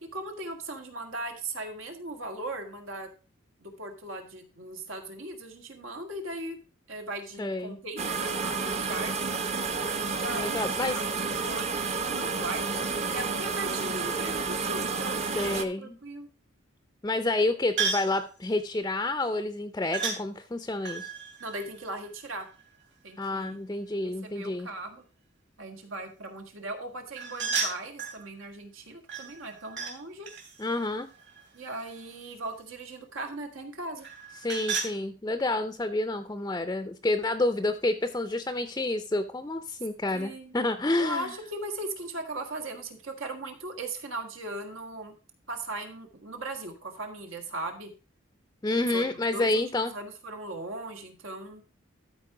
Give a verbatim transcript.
E como tem a opção de mandar que sai o mesmo valor, mandar do porto lá de, nos Estados Unidos, a gente manda e daí é, vai de Sei. container, Exato, mas é bem pertinho do Rio do Sul, então é sei. tranquilo. Mas aí o que? Tu vai lá retirar ou eles entregam? Como que funciona isso? Não, daí tem que ir lá retirar. Tem Ah, que entendi, receber o entendi. carro. Aí a gente vai pra Montevidéu, ou pode ser em Buenos Aires, também na Argentina, que também não é tão longe. Aham. E aí volta dirigindo o carro, né, até em casa. Sim, sim. Legal, não sabia não como era. Fiquei na dúvida, eu fiquei pensando justamente isso. Como assim, cara? Sim. Eu acho que vai ser isso que a gente vai acabar fazendo, assim, porque eu quero muito esse final de ano passar em, no Brasil, com a família, sabe? Os Uhum, outros, mas dois aí últimos então. anos foram longe, então